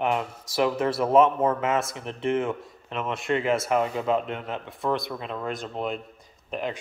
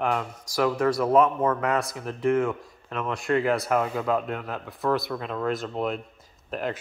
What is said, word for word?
Um, so there's a lot more masking to do, and I'm going to show you guys how I go about doing that. But first, we're going to razor blade the extra